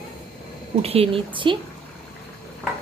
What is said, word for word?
উঠিয়ে নিচ্ছি।